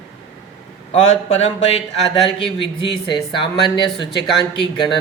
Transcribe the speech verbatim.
और परंपरित आधार की विधि से सामान्य सूचकांक की गणना